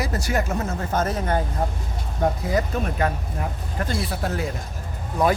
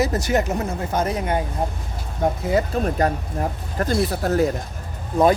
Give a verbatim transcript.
เป็นเชือกแล้วมันนำไฟฟ้าได้ยังไงครับแบบเทปก็เหมือนกันนะครับก็จะมีสแตนเลสอะร้อย